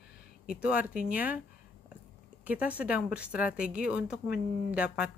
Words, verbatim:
Itu artinya kita sedang berstrategi untuk mendapatkan